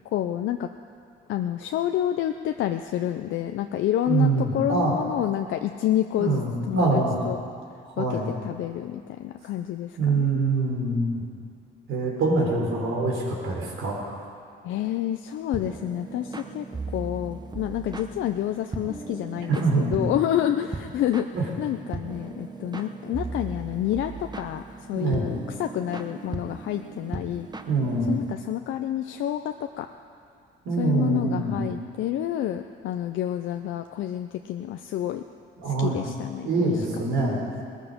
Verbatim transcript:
こうなんかあの少量で売ってたりするんで、なんかいろんなとこうん。ろのものをあなんかいち、2個あ、うずつん。あ友達とあ、分けて食はいはい。べるみたいな感じですうーかね。ん。えーどんな餃子が美味しかったですか？えー、そうですね。私結構、まあなんか実は餃子そんな好きじゃないんですけど、なんかね、えっと、な中にあのニラとかそういうね。臭くなるものが入ってない、うそのなんん。かその代わりに生姜とかうそういうものが入っん。てるあの餃子が個人的にはすごい好きでしたああ、ね。美味しいいですかったです。ね。